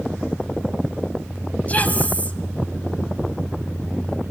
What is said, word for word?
Yes!